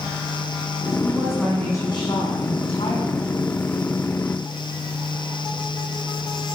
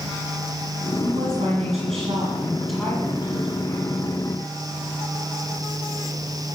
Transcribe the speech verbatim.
was my major shock at the time.